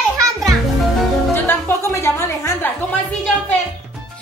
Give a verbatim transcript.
Alejandra. Yo tampoco me llamo Alejandra. ¿Cómo así, Jonfer?